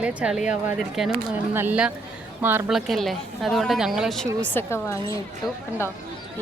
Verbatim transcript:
ചളിയാവാതിരിക്കാനും നല്ല മാർബിളൊക്കെ അല്ലേ, അതുകൊണ്ട് ഞങ്ങൾ ഷൂസൊക്കെ വാങ്ങിയിട്ടു. കണ്ടോ,